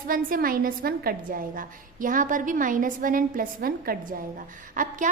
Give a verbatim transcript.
One से minus one cut जाएगा, यहाँ पर भी minus one and plus one cut जाएगा। अब क्या